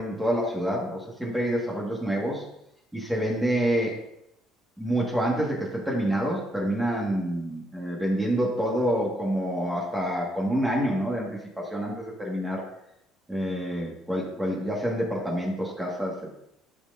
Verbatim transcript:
en toda la ciudad, o sea, siempre hay desarrollos nuevos y se vende mucho antes de que esté terminado, terminan eh, vendiendo todo como hasta con un año, ¿no?, de anticipación antes de terminar, eh, cual, cual, ya sean departamentos, casas,